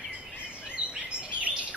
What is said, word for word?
(no speech)